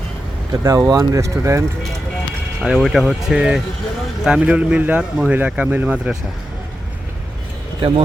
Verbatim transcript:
এটা the one restaurant, আর ওইটা হচ্ছে তামিরুল মিল্লাত মহিলা কামিল মাদ্রাসা। এটা